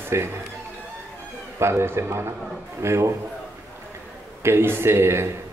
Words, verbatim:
hace un par de semanas, nuevo, que dice: